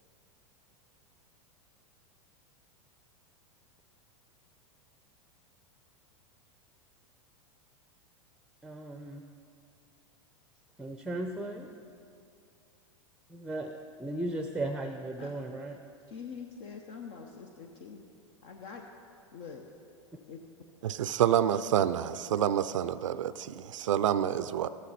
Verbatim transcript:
Um, and Turnfoot, that, you just said how you were doing, right? He said something about Sister T. I got it. Look. This is salama sana. Salama sana, Dada T. Salama is what?